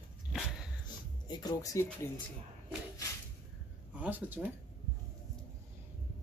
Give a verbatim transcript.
एक रॉक्सी एक प्रिंसी। हाँ सच में।